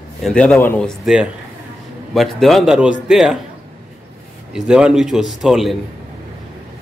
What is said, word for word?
and the other one was there. But the one that was there is the one which was stolen.